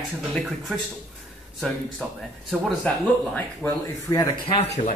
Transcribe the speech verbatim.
of the liquid crystal. So you can stop there. So what does that look like? Well, if we had a calculator